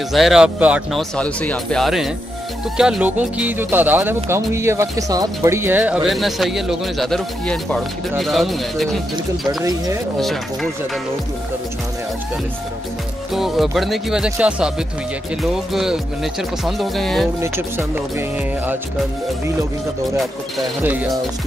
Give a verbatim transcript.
ज़ाहिर आप आठ नौ सालों से यहाँ पे आ रहे हैं, तो क्या लोगों की जो तादाद है वो कम हुई है, वक्त के साथ बढ़ी है, अवेयरनेस है, ये लोगों ने ज़्यादा रुख किया है इन पहाड़ों की तरफ, कम हुआ है? देखें बिल्कुल बढ़ रही है और बहुत ज़्यादा लोग उनका रुझान है आजकल इस तरह। तो बढ़ने की वजह क्या साबित हुई है कि लोग नेचर पसंद हो गए हैं? लोग नेचर पसंद हो गए हैं, आजकल वीलॉगिंग का दौर है, आपको पता है, हर